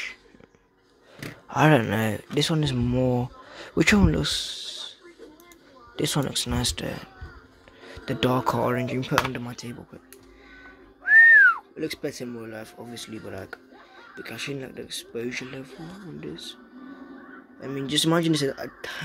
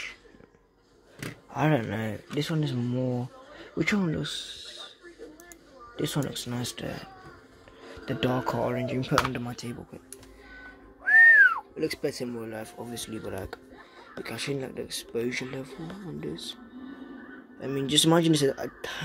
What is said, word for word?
I don't know. This one is more. Which one looks? This one looks nice. The the darker orange. You can put it under my table, but it looks better in real life, obviously. But like, because I like the exposure level on this. I mean, just imagine this is a